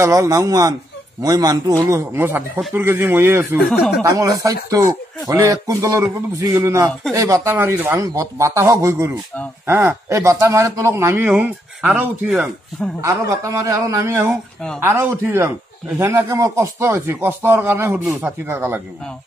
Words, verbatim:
লল নাওমান মই মানটো হলো মোৰ সত্তৰ কেজি মইয়ে আছো তামোল ষাঠি হলে এক কুইণ্টলৰ ওপৰত গুচি গলো না এই বাটা মাৰি আমি বাতাহক হৈ গলো হা এই বাটা মাৰি তলক নামি আহো আৰু উঠি যাম আৰু বাটা মাৰি আৰু নামি আহো আৰু উঠি যাম সেনেকে মোৰ কষ্ট হৈছে কষ্টৰ কাৰণে সুধিলো ষাঠি টকা লাগিব